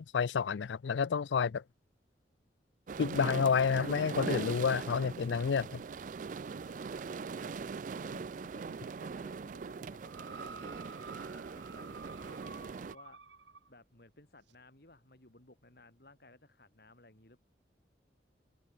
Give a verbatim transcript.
คอยสอนนะครับแล้วก็ต้องคอยแบบปิดบังเอาไว้นะครับไม่ให้คนอื่นรู้ว่าเขาเนี่ยเป็นนางเงือกว่าแบบเหมือนเป็นสัตว์น้ำงี้ป่ะมาอยู่บนบกนานๆร่างกายก็จะขาดน้ำอะไรอย่างนี้หรือ